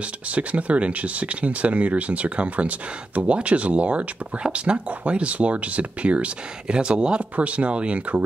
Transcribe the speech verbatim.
Just six and a third inches, sixteen centimeters in circumference. The watch is large, but perhaps not quite as large as it appears. It has a lot of personality and charisma.